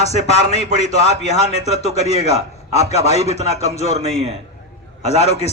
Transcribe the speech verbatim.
से पार नहीं पड़ी तो आप यहाँ नेतृत्व करिएगा। आपका भाई भी इतना कमजोर नहीं है। हजारों की